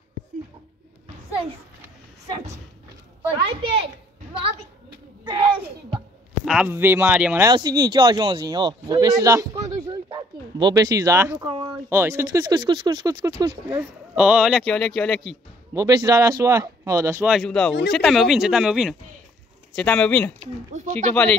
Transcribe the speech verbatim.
cinco, seis, sete, oito. Vai, Pedro. nove, dez. Ave Maria, mano. É o seguinte, ó, Joãozinho, ó. Vou precisar. Quando o Júlio tá aqui. Vou precisar. Ó, escuta, escuta, escuta, escuta, escuta, escuta, escuta. Ó, olha aqui, olha aqui, olha aqui. Vou precisar da sua, ó, da sua ajuda hoje. Você tá me ouvindo? Você tá me ouvindo? Você tá me ouvindo? O que que eu falei?